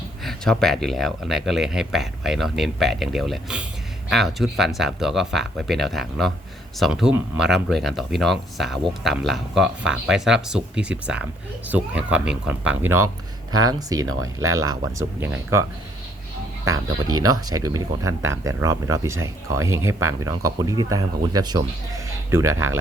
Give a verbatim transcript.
ชอบแปดอยู่แล้วอันไหนก็เลยให้แปดไว้เนาะเน้นแปดอย่างเดียวเลยอ้าวชุดฟันสามตัวก็ฝากไว้เป็นแนวทางเนาะสองทุ่มมาร่ำรวยกันต่อพี่น้องสาวกตำลาวก็ฝากไว้สำหรับศุกร์ที่สิบสามศุกร์แห่งความเฮงความปังพี่น้องทั้งสี่หน่อยและลาววันศุกร์ยังไงก็ตามตัวพอดีเนาะใช้โดยมิตรของท่านตามแต่รอบในรอบที่ใช่ขอให้เฮงให้ปังพี่น้องขอบคุณที่ติดตามขอบคุณที่รับชมดูแนวทาง